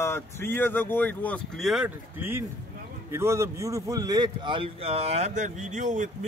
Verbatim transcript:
Uh, three years ago it was cleared, cleaned. It was a beautiful lake. I'll, uh, I have that video with me.